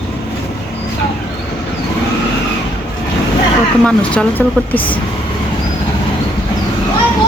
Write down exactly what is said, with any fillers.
কত মানুষ চলাচল করতেছে।